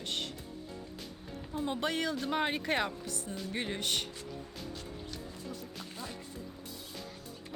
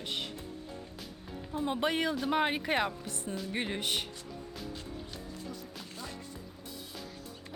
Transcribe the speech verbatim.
Ama bayıldım, harika yapmışsınız Gülüş.